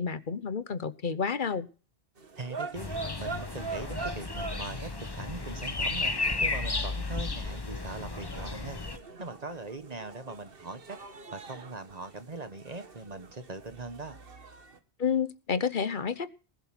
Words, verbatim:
mà cũng hổng cần cầu kỳ quá đâu. Hay đó chứ, mình cũng từng nghĩ đến cái việc mình mời hết thực khách cùng sản phẩm nè, nhưng mà mình vẫn hơi ngại vì sợ làm việc trọn ha. Nếu mà có gợi ý nào để mà mình hỏi cách mà không làm họ cảm thấy là bị ép thì mình sẽ tự tin hơn đó. Ừm, bạn có thể hỏi khách